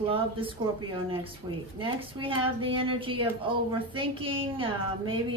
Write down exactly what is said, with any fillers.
Love the Scorpio next week. Next, we have the energy of overthinking. Uh, maybe